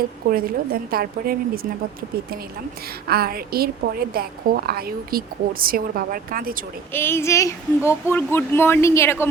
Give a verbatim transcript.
Help করে দিল। দেন তারপরে আমি বিছানাপত্র পেতে নিলাম। আর এরপরে দেখো আয়ু কি করছে ওর বাবার কাঁধে চড়ে। এই যে গোপুর গুড মর্নিং এরকম